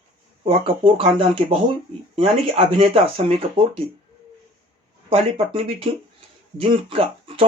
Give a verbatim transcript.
वह कपूर खानदान की बहू यानी कि अभिनेता शम्मी कपूर की पहली पत्नी भी थी, जिनका